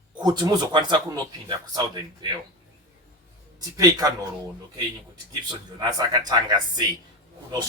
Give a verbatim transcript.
kuti muzokwanisa kunopinda kuSouthern Belle. Tipei kanoroondo kenyu kuti Gibson Jonas akatanga sei kuno